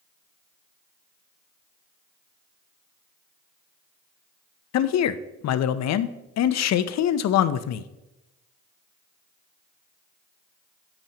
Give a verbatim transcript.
Come here, my little man, and shake hands along with me.